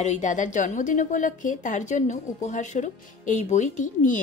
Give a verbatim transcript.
আর ওই দাদার জন্মদিন উপলক্ষে তার জন্য উপহারস্বরূপ এই বইটি নিয়ে